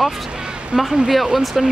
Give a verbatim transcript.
Oft machen wir unseren